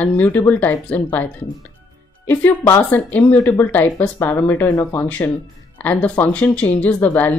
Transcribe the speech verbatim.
and mutable types in Python. If you pass an immutable type as parameter in a function and the function changes the value